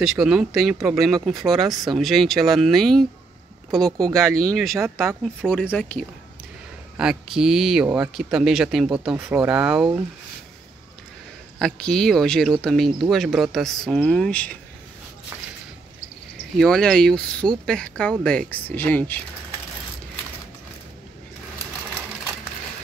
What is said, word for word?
que eu não tenho problema com floração. Gente, ela nem colocou galinho, já tá com flores aqui, ó. Aqui, ó, aqui também já tem botão floral. Aqui, ó, gerou também duas brotações. E olha aí o Super Caldex, gente.